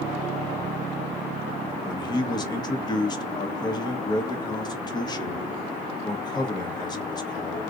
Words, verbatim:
When he was introduced, our president read the Constitution, or Covenant as it was called,